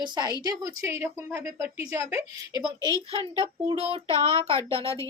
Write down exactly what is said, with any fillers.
তো সাইডে হচ্ছে এইরকম ভাবে পট্টি যাবে এবং এইখানটা পুরোটা কাঠদানা দিয়ে